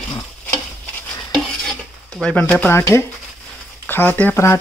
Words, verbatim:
तो भाई बन रहे पराठे, खाते हैं पराठे।